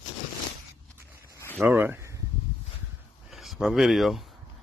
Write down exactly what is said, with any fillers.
All right. It's my video.